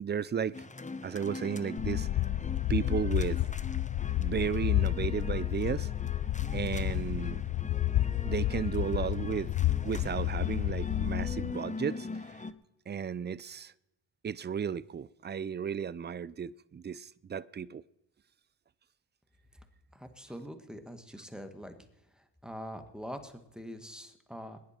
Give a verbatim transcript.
there's like, as I was saying, like these people with very innovative ideas, and they can do a lot with without having like massive budgets, and it's it's really cool. I really admire this, this that people. Absolutely, as you said, like uh, lots of these uh,